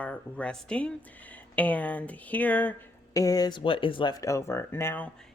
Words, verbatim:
are resting, and here is what is left over. Now,